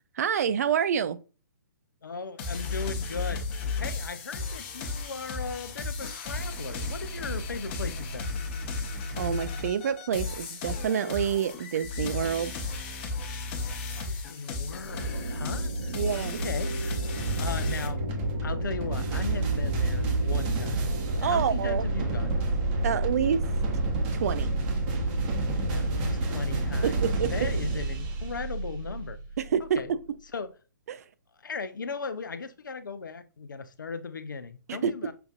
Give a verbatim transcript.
Hi, how are you? Oh, I'm doing good. Hey, I heard that you are a bit of a traveler. What are your favorite places then? Oh, my favorite place is definitely Disney World. Disney World, huh? Yeah. Okay. Uh, now, I'll tell you what, I have been there one time. How many times Oh, have you gone? at least twenty. At least twenty times. That is an incredible number. Okay, so, all right, you know what? We, I guess we got to go back. We got to start at the beginning. Tell me about